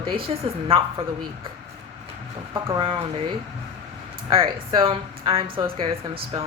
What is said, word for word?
Audacious is not for the weak. Don't fuck around, eh? Alright, so I'm so scared it's gonna spill.